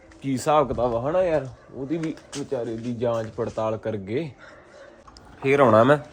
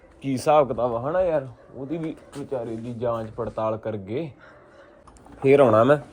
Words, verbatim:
ਕੀ ਹਿਸਾਬ ਕਿਤਾਬ ਹੈ ਨਾ ਯਾਰ, ਉਹਦੀ ਵੀ ਵਿਚਾਰੇ ਦੀ ਜਾਂਚ ਪੜਤਾਲ ਕਰ ਗਏ ਫਿਰ ਆਉਣਾ ਮੈਂ।